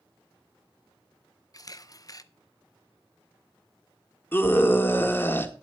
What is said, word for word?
Ugh.